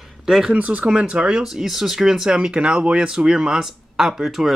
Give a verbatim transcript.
Dejen sus comentarios y suscríbanse a mi canal, voy a subir más aperturas.